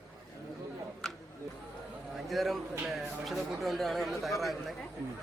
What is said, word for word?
അഞ്ചു തരം പിന്നെ ഔഷധക്കൂട്ട് കൊണ്ടാണ് നമ്മൾ തയ്യാറാക്കുന്നത്.